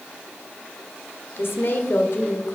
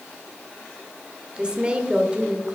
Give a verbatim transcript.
This may go to